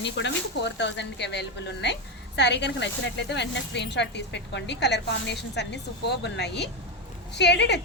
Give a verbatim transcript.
ఇన్ని కూడా మీకు ఫోర్ థౌజండ్కి అవైలబుల్ ఉన్నాయి. సారీ కనుక నచ్చినట్లయితే వెంటనే స్క్రీన్ షాట్ తీసి పెట్టుకోండి. కలర్ కాంబినేషన్స్ అన్నీ సూపర్బ్ ఉన్నాయి. షేడెడ్